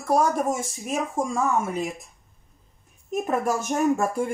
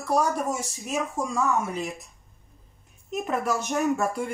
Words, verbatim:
Выкладываю сверху на омлет. И продолжаем готовить.